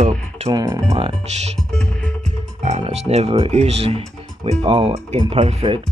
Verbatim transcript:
talk too much, and it's never easy. We all imperfect.